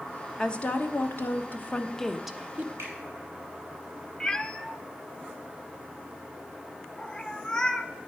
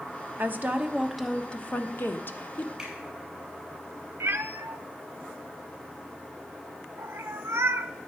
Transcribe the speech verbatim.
As Daddy walked out the front gate, he